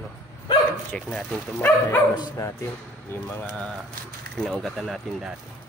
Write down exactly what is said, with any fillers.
Check natin itong mga diamonds natin, yung mga pinaugatan natin dati.